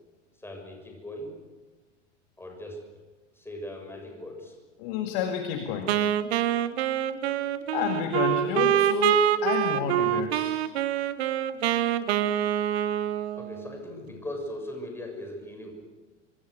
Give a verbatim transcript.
Shall we keep going or just say the magic words? Mm, shall we keep going? And we continue so and motivates. Okay, so I think because social media is uni-